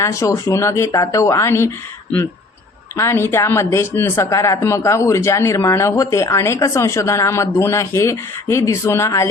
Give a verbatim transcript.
शोषू न घेता तो आणि आणि त्यामध्ये सकारात्मक ऊर्जा निर्माण होते. अनेक संशोधनामधून हे हे दिसून आले